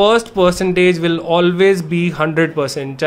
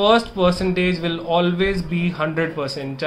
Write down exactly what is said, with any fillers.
First percentage will always be one hundred percent.